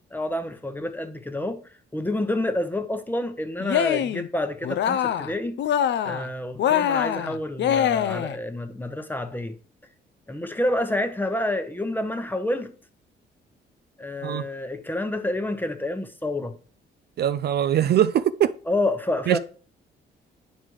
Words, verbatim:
اقعد اعمل في واجبات قد كده اهو. ودي من ضمن الاسباب اصلا ان انا ياي جيت بعد كده في خمسه ورا ابتدائي. وا آه قلت لهم انا عايز وا احول آه ياه على مد- مدرسه عاديه. المشكله بقى ساعتها بقى يوم لما انا حولت، اه آه الكلام ده تقريبا كانت ايام الثوره. يا نهار ابيض. اه ف... ف...